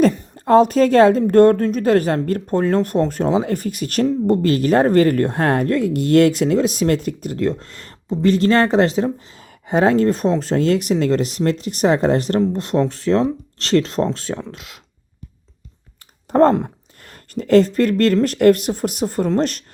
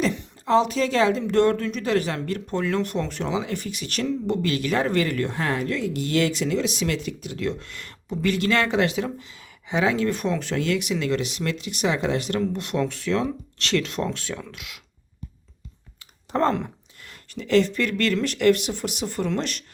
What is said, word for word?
altıya geldim. dördüncü dereceden bir polinom fonksiyonu olan fx için bu bilgiler veriliyor. Ha, diyor ki y eksenine göre simetriktir diyor. Bu bilgi ne arkadaşlarım? Herhangi bir fonksiyon y eksenine göre simetrikse arkadaşlarım bu fonksiyon çift fonksiyondur. Tamam mı? Şimdi f bir birmiş, f sıfır sıfırmış.